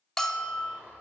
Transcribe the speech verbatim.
(no speech)